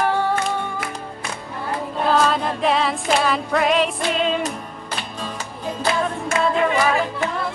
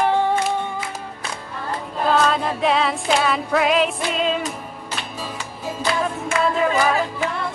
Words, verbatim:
I'm gonna dance and praise Him. Doesn't matter what